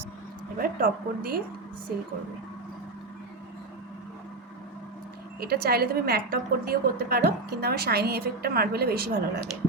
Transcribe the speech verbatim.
এবার top coat দিয়ে seal করবে। এটা চাইলে তুমি ম্যাট টপ কোট দিয়েও করতে পারো, কিন্তু আমার শাইনি এফেক্টটা মার্বেলে বেশি ভালো লাগে।